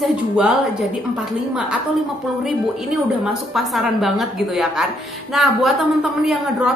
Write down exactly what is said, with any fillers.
bisa jual jadi empat puluh lima atau lima puluh ribu. Ini udah masuk pasaran banget gitu ya kan. Nah buat temen-temen yang ngedrop